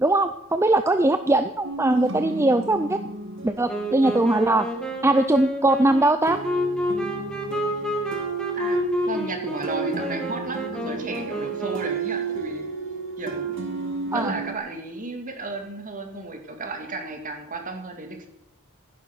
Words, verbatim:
đúng không? Không biết là có gì hấp dẫn không mà người ta đi nhiều thế không? Cái được đi nhà tù Hỏa Lò. À rồi Trùng cột nằm đâu ta? À vâng, nhà tù Hỏa Lò thì dạo này hot lắm, giới trẻ kiểu được show đấy nhỉ, vì kiểu rất là các bạn ấy biết ơn hơn, xong rồi kiểu các bạn ấy càng ngày càng quan tâm hơn đến lịch